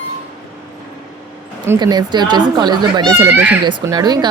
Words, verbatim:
ఇంకా next day వచ్చేసి కాలేజ్లో బర్త్డే సెలబ్రేషన్ చేసుకున్నాడు. ఇంకా